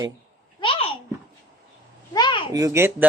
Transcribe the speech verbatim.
Where? Where? You get the